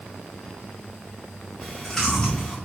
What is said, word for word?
(no speech)